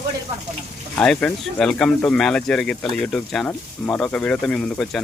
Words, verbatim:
Hi friends, welcome to మేలచేరి గీతల YouTube channel. మరొక వీడియోతో మీ ముందుకు వచ్చాను.